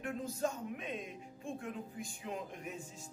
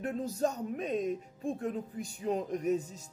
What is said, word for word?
de nous armer pour que nous puissions résister.